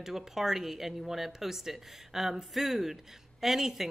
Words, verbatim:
do a party and you want to post it, um, food, anything